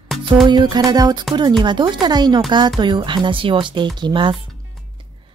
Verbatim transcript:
そういう体を作るにはどうしたらいいのかという話をしていきます。